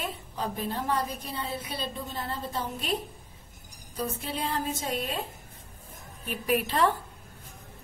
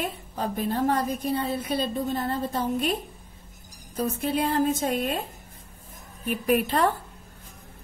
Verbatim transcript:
अब बिना मावे के नारियल के लड्डू बनाना बताऊंगी। तो उसके लिए हमें चाहिए ये पेठा,